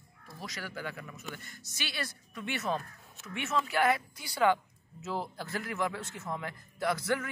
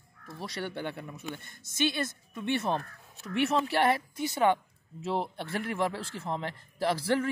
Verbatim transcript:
तो वो शिद्दत पैदा करना मुश्किल है। सी is to be form. To be form क्या है? तीसरा जो ऑक्सिलरी वर्ब है उसकी फॉर्म है। The auxiliary